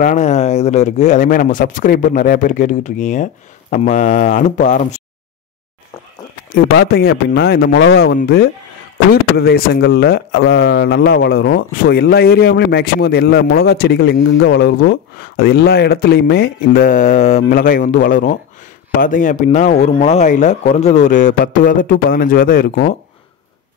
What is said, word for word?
ஆன இதில் இருக்குது. அதேமாதிரி நம்ம சப்ஸ்கிரைபர் நிறையா பேர் கேட்டுக்கிட்டு இருக்கீங்க, நம்ம அனுப்ப ஆரம்பிச்சு. இது பார்த்தீங்க அப்படின்னா இந்த மிளகா வந்து குளிர் பிரதேசங்களில் நல்லா வளரும். ஸோ எல்லா ஏரியாவிலையும் மேக்ஸிமம் அந்த எல்லா மிளகா செடிகள் எங்கெங்கே வளருதோ அது எல்லா இடத்துலையுமே இந்த மிளகாய் வந்து வளரும். பார்த்தீங்க அப்படின்னா ஒரு மிளகாயில் குறைஞ்சது ஒரு பத்து விதை டு பதினஞ்சு விதை இருக்கும்.